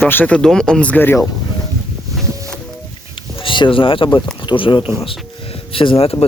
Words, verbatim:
Потому что этот дом, он сгорел. Все знают об этом, кто живет у нас. Все знают об этом.